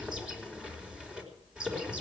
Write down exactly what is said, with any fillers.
(no speech)